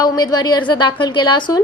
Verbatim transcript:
उमेदवारी अर्ज दाखल केला असून